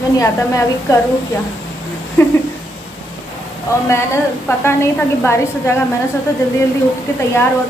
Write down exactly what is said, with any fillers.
नहीं आता मैं अभी करूँ क्या। और मैंने पता नहीं था कि बारिश हो जाएगा, मैंने सोचा जल्दी जल्दी उठ के तैयार हो